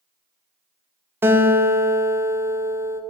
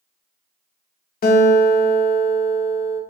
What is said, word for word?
(no speech)